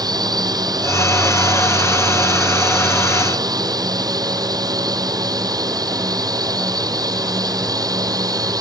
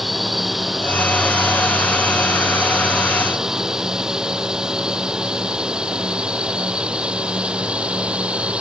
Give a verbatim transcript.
(no speech)